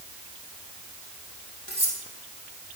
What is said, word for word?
(no speech)